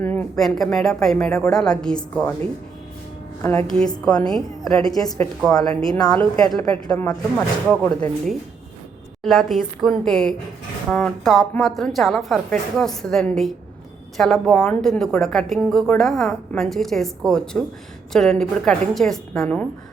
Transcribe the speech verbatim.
వెనక మెడ పై మెడ కూడా అలా గీసుకోవాలి. అలా గీసుకొని రెడీ చేసి పెట్టుకోవాలండి. నాలుగు పీటలు పెట్టడం మాత్రం మర్చిపోకూడదండి. ఇలా తీసుకుంటే టాప్ మాత్రం చాలా పర్ఫెక్ట్గా వస్తుందండి. చాలా బాగుంటుంది కూడా. కటింగ్ కూడా మంచిగా చేసుకోవచ్చు. చూడండి ఇప్పుడు కటింగ్ చేస్తున్నాను.